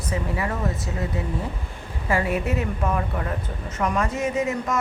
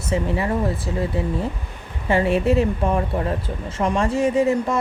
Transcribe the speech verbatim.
সেমিনারও হয়েছিল এদের নিয়ে, কারণ এদের এম্পাওয়ার করার জন্য, সমাজে এদের এম্পাওয়ার